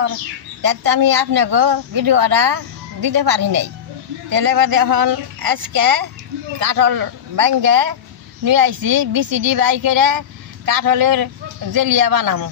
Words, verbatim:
যাতে আমি আপনাকে ভিডিওটা দিতে পারি নাই তেলে বাদে এখন আজকে কাঠল ভাঙ্গে নিয়ে আইছি বিসিডি বাই করে কাঠলের জেলিয়া বানাবো।